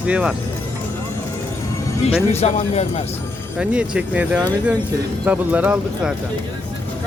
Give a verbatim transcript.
var. Hiçbir ben zaman vermez. Ben niye çekmeye devam ediyorum ki? Double'ları aldık zaten.